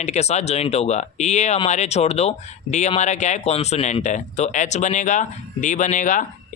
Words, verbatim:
के साथ जॉइंट होगा। ई ए हमारे छोड़ दो, डी हमारा क्या है, कॉन्सोनेंट है, तो एच बनेगा, डी बनेगा,